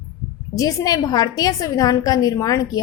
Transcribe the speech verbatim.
जिसने भारतीय संविधान का निर्माण किया।